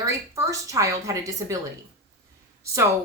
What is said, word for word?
very first child had a disability. So